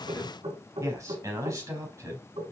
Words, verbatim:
Yes, and I stopped it.